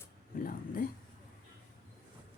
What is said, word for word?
ఇలా ఉంది.